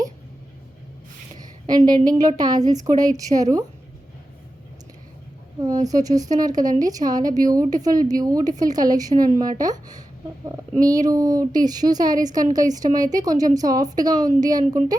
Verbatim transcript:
And ఎండింగ్లో tassels కూడా ఇచ్చారు. సో చూస్తున్నారు కదండి, చాలా బ్యూటిఫుల్ బ్యూటిఫుల్ కలెక్షన్ అనమాట. మీరు టిష్యూ శారీస్ కనుక ఇష్టమైతే, కొంచెం సాఫ్ట్గా ఉంది అనుకుంటే